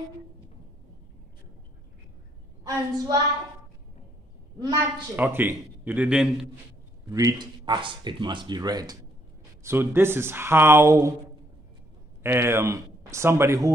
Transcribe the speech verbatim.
and why matches. Okay, you didn't read as it must be read. So this is how um, somebody who